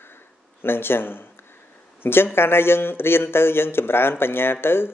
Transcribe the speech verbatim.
nâng chẳng chẳng cả na dân riêng tư dân chùm ra bánh nhà tư